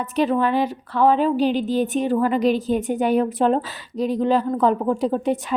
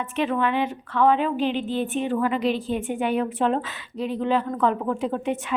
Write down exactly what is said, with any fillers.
আজকে রোহানের খাওয়ারেও গেঁড়ি দিয়েছি, রোহানও গেঁড়ি খেয়েছে। যাই হোক চলো গেঁড়িগুলো এখন গল্প করতে করতে ছাড়ি।